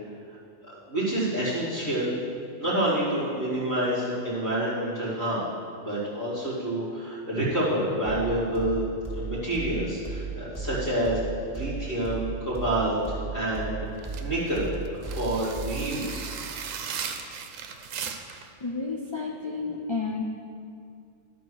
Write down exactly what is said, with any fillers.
which is essential not only to minimize environmental harm but also to recover valuable materials uh, such as lithium, cobalt, and nickel for reuse. Recycling and